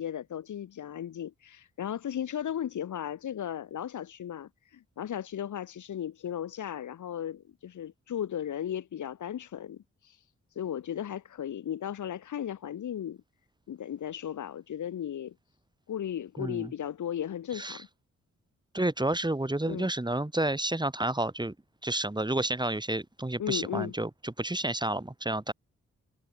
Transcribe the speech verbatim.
街的都经济比较安静。然后自行车的问题的话，这个老小区嘛，老小区的话，其实你停楼下，然后就是住的人也比较单纯，所以我觉得还可以。你到时候来看一下环境，你再你再说吧。我觉得你顾虑顾虑比较多，嗯、也很正常。对，主要是我觉得要是能在线上谈好，就就省得如果线上有些东西不喜欢，嗯嗯、就就不去线下了嘛，这样大。